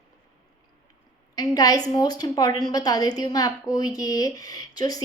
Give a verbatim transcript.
and guys most important बता देती हूँ मैं आपको, ये जो